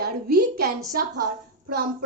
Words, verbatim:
we can suffer from